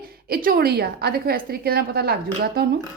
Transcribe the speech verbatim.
ਇਹ ਝੋਲੀ ਆ ਆ ਦੇਖੋ ਇਸ ਤਰੀਕੇ ਨਾਲ ਪਤਾ ਲੱਗ ਜੂਗਾ ਤੁਹਾਨੂੰ